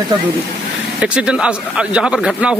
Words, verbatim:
accident जहाँ पर घटना